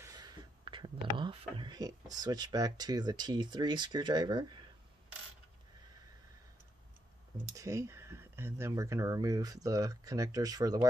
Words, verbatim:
Turn that off. All right, switch back to the T three screwdriver. Okay, and then we're going to remove the connectors for the wire.